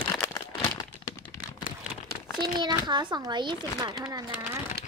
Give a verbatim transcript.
ชิ้นนี้นะคะสองร้อยยี่สิบบาทเท่านั้นนะ